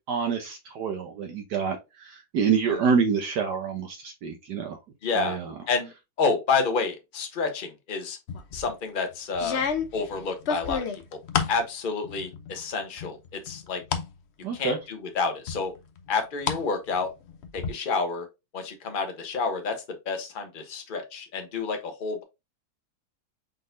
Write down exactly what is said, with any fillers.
honest toil that you got, and you're earning the shower almost to speak, you know? I, Yeah, uh and oh, by the way, stretching is something that's, uh, Jeanne overlooked by a lot of Popelé. people. Absolutely essential. It's like you Okay. can't do without it. So after your workout, take a shower. Once you come out of the shower, that's the best time to stretch and do like a whole